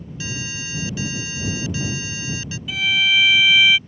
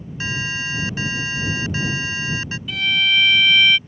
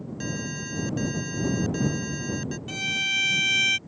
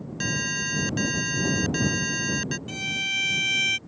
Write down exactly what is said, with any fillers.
(no speech)